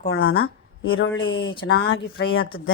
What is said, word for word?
ಹಾಕೊಳ್ಳೋಣ. ಈರುಳ್ಳಿ ಚೆನ್ನಾಗಿ ಫ್ರೈ ಆಗ್ತದೆ.